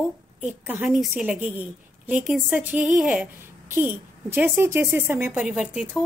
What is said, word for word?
एक कहानी सी लगेगी, लेकिन सच यही है कि जैसे जैसे समय परिवर्तित हो